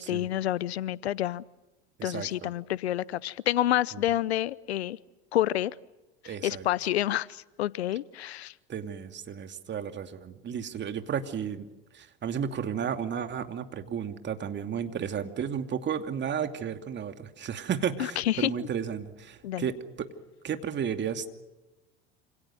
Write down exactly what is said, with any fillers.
de Sí, dinosaurios se meta ya. Entonces sí, exacto, también prefiero la cápsula. Tengo más de donde eh, correr, exacto. espacio y demás. Ok. Tenés, tenés toda la razón. Listo, yo, yo por aquí, a mí se me ocurrió una, una, una pregunta también muy interesante, es un poco nada que ver con la otra, quizá, Ok. pero muy interesante. ¿Qué, Dale. p- qué preferirías